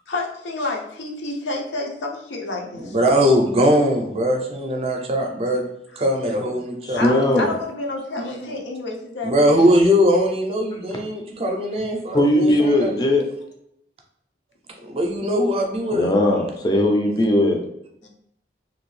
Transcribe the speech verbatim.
Punching like T T Tay Tay, some shit like this. But I was gone, bro. She ain't in our chart, bro. Come at a whole new chart. I don't, I don't want to be in no chat with ten anyway. Bro, who are you? I don't even know you, gang. What you calling me name for? Who you be with, Jet? Well, you know who I be with. Nah, say who you be with.